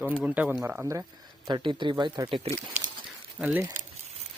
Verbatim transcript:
ಒಂದು ಗುಂಟೆ ಒಂದು ಮರ ಅಂದರೆ thirty three by thirty three ಅಲ್ಲಿ